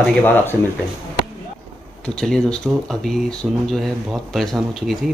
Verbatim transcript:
आने के बाद आपसे मिलते हैं। तो चलिए दोस्तों, अभी सुनू जो है बहुत परेशान हो चुकी थी,